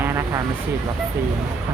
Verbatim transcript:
นะคะมาฉีดวัคซีน